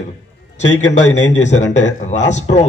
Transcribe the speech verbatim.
చేయకుండా ఈయన ఏం చేశారంటే రాష్ట్రం